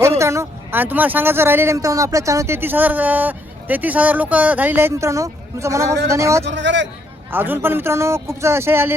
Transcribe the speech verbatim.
मित्रांनो. आणि तुम्हाला सांगायचं राहिलेलं मित्रांनो, आपल्या चॅनल तेहतीस हजार तेहतीस हजार लोक झालेले आहेत मित्रांनो. तुमचं मनापासून धन्यवाद. अजून पण मित्रांनो खूप असे आले